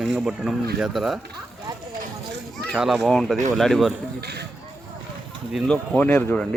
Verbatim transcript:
లింగపట్నం జాతర చాలా బాగుంటుంది. ఒలాడి బర్ఫీ. దీనిలో కోనేరు చూడండి.